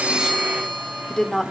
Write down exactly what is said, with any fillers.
He did not